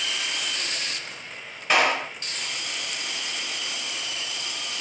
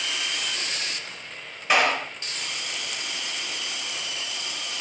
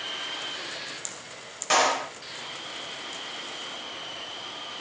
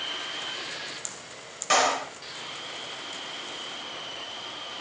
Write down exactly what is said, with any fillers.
(no speech)